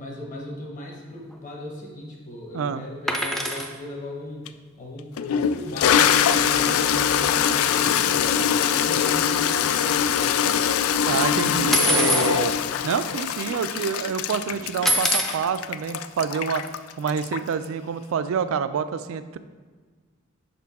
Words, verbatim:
Mas, mas eu tô mais preocupado é o seguinte, pô, eu ah. quero pegar algum algum Não, sim, sim, eu, te, eu posso também te dar um passo a passo também, fazer uma, uma receitazinha como tu fazia, ó, cara, bota assim,